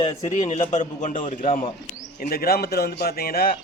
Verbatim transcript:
சிறிய நிலப்பரப்பு கொண்ட ஒரு கிராமம். இந்த கிராமத்தில் வந்து பார்த்தீங்கன்னா